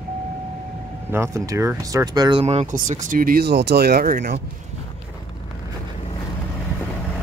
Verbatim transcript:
Nothing to her. Starts better than my Uncle six two diesel, I'll tell you that right now.